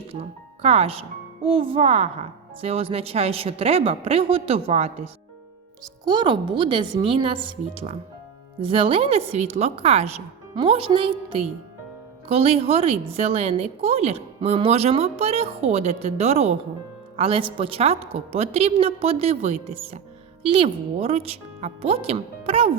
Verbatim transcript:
світло. Каже: увага! Це означає, що треба приготуватись. Скоро буде зміна світла. Зелене світло каже: можна йти. Коли горить зелений колір, ми можемо переходити дорогу. Але спочатку потрібно подивитися ліворуч, а потім праворуч.